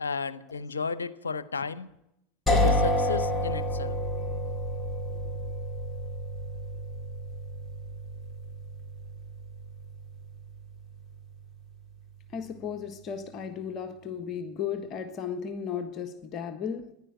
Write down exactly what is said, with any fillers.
and enjoyed it for a time is a success in itself. I suppose it's just I do love to be good at something, not just dabble.